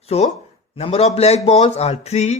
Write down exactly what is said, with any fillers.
So number of black balls are three.